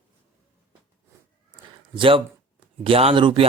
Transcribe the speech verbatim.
जब ज्ञान रूपी